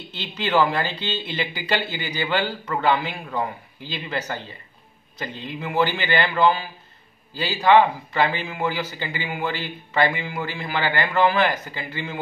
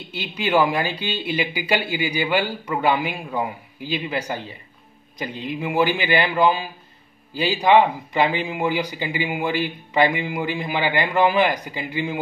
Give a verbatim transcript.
EP रोम यानी कि electrical erasable programming रोम, ये भी वैसा ही है। चलिए, मेमोरी में रैम रोम यही था, प्राइमरी मेमोरी और सेकेंडरी मेमोरी। प्राइमरी मेमोरी में हमारा रैम रोम है, सेकेंडरी मेमोरी